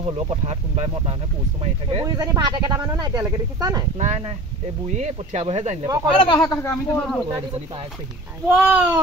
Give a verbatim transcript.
হলো পথাৰত কোনবাই মতা না পুছ মাৰি থাকে বুই জানি ভাত একেটা মানুহ নাই তেলকে দেখিছা নাই নাই নাই এই বুই পঠিয়াবহে জানিলে